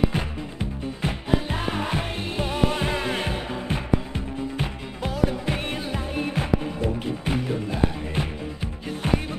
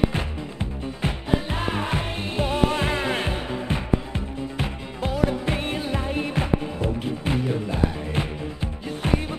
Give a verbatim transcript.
Born to be alive. Born to be alive. You see, we're